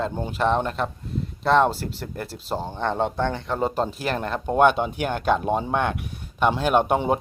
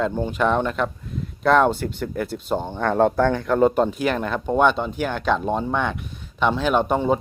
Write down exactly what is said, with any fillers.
แปดโมงเช้านะครับเก้า สิบ สิบเอ็ด สิบสองอ่าเราตั้งให้เขาลดตอนเที่ยงนะครับเพราะว่าตอนเที่ยงอากาศร้อนมากทำให้เราต้องลด